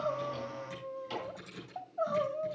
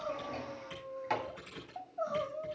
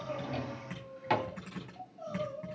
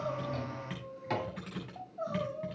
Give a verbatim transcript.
(no speech)